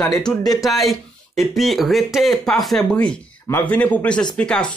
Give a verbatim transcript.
Tendez tout détail et puis restez pas fait bruit. M'a venu pour plus d'explications.